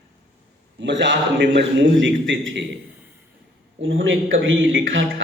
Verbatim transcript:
मजाक में मजमून लिखते थे। उन्होंने कभी लिखा था